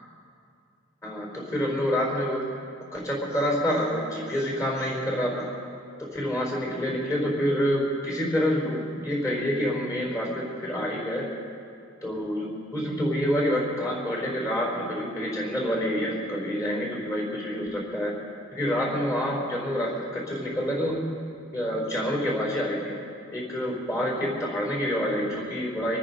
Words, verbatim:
हाँ, तो फिर हम लोग रात में कच्चा पक्का रास्ता, जीपीएस भी काम नहीं कर रहा था। तो फिर वहाँ से निकले निकले तो फिर किसी तरह लु ये कहिए कि हम मेन रास्ते पे फिर आ ही गए। तो उस दिन तो ये हुआ कि भाई कहाँ पहले कि रात में कभी कहीं जंगल वाले एरिया में कभी नहीं जाएँगे क्योंकि भाई कुछ भी हो सकता है। क्योंकि रात में वहाँ जब हम लोग रास्ते से कच्चे से निकल रहे तो अ, जानवरों की आवाज़ें आ रही थी। एक बाघ के दहाड़ने की भी आवाज़ आई जो कि बड़ा ही